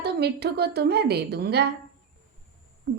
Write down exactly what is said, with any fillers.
तो मिट्ठू को तुम्हें दे दूंगा।